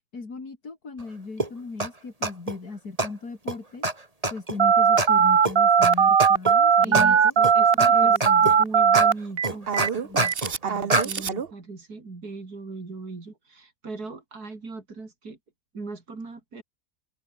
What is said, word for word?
es bonito cuando yo he visto mujeres que pues de hacer tanto deporte, pues tienen que sus piernitas así marcadas. Esto, eso me parece muy bonito. Aló, aló, aló. Me parece bello, bello, bello. Pero hay otras que no es por nada, pero